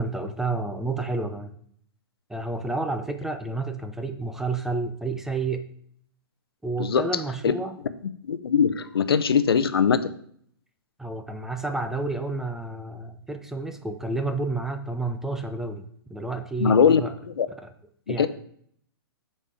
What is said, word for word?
انت قلتها نقطة حلوة كمان. آه، هو في الأول على فكرة اليونايتد كان فريق مخلخل، فريق سيء، وابتدى بالظبط. المشروع. ما كانش ليه تاريخ عامة. هو كان معاه سبعة دوري أول ما فيركسون مسكه، وكان ليفربول معاه تمنتاشر دوري. دلوقتي ما انا بقول لك ليفر- آه، ما كان- يعني